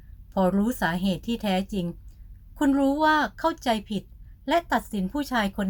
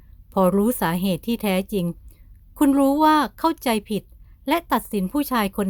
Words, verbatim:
พอรู้สาเหตุที่แท้จริงคุณรู้ว่าเข้าใจผิดและตัดสินผู้ชายคน